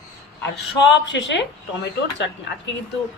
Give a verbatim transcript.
আর সব শেষে টমেটোর চাটনি। আজকে কিন্তু